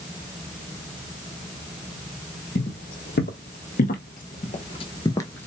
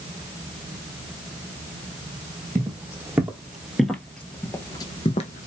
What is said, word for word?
(no speech)